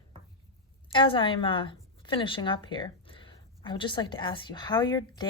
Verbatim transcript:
As I'm uh, finishing up here, I would just like to ask you how your day